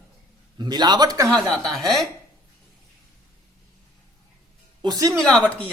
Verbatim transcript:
मिलावट कहा जाता है, उसी मिलावट की